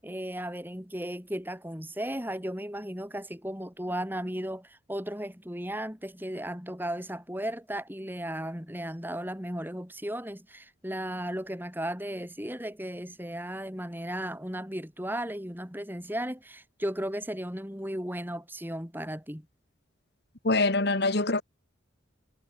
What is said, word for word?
eh, a ver en qué, qué te aconseja. Yo me imagino que así como tú han habido otros estudiantes que han tocado esa puerta y le han, le han dado las mejores opciones. La, lo que me acabas de decir, de que sea de manera unas virtuales y unas presenciales, yo creo que sería una muy buena opción para ti. Bueno, Nana, yo creo